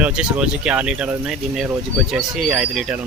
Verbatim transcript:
వచ్చేసి రోజుకి ఆరు లీటర్లు ఉన్నాయి. దీని దగ్గర రోజుకి వచ్చేసి ఐదు లీటర్లు